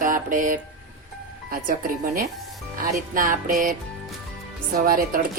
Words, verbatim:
મસ્ત આપણે આ ચકરી બને. આ રીતના આપણે સવારે તડકે